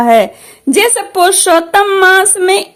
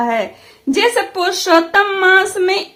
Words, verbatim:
है। जैसे पुरुषोत्तम मास में